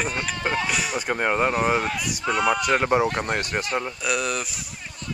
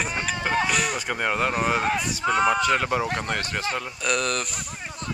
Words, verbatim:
Vad ska ni göra där då? Spela matcher eller bara åka nöjesresa eller? Uh,